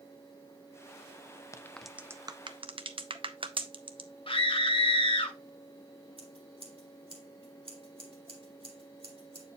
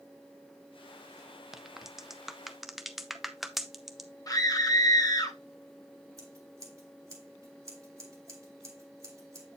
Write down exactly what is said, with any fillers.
(no speech)